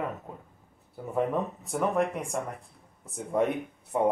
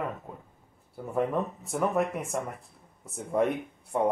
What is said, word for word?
âncora. Você não vai, não, você não vai pensar naquilo. Você vai falar